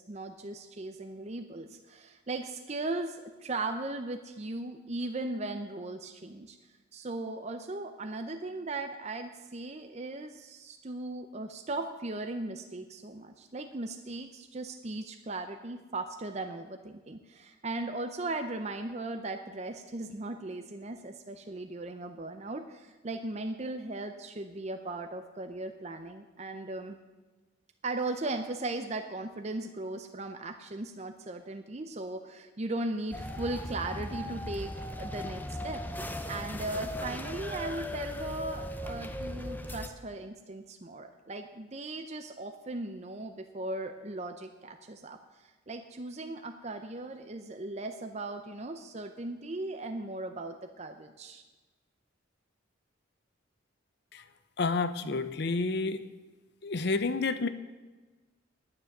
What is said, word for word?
not just chasing labels. Like skills travel with you even when roles change. So, also, another thing that I'd say is to uh, stop fearing mistakes so much. Like, mistakes just teach clarity faster than overthinking. And also, I'd remind her that rest is not laziness, especially during a burnout. Like, mental health should be a part of career planning. And um, I'd also emphasize that confidence grows from actions, not certainty. So you don't need full clarity to take the next step. And uh, finally, I'll tell her uh, to trust her instincts more. Like they just often know before logic catches up. Like choosing a career is less about, you know, certainty and more about the courage. Absolutely. Hearing that